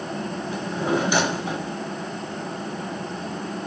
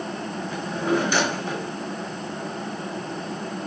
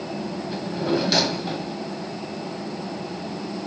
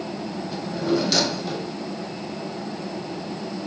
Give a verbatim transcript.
(no speech)